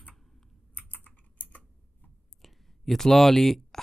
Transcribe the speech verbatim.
يطلع لي